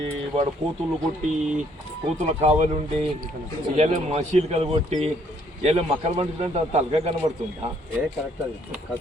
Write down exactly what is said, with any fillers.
వాడు కోతులు కొట్టి కోతుల కావాలి ఉండి ఇలా మసీలు కలగొట్టి ఇలా మక్కలు పండుతుంటే తలగా కనబడుతుందా? ఏ కరెక్ట్ అది